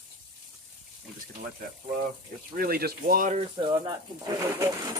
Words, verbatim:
I'm just going to let that flow. It's really just water, so I'm not concerned with